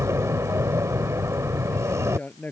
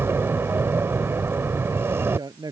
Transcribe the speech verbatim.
Next